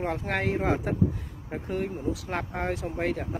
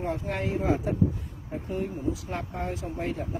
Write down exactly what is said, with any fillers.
ngày rồi tất là khơi một lúc slap hơi xong bay đẹp